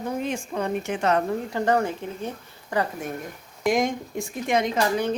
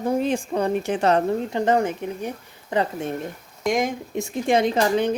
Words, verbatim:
दूंगी इसको नीचे उतार दूंगी, ठंडा होने के लिए रख देंगे। ये इसकी तैयारी कर लेंगे।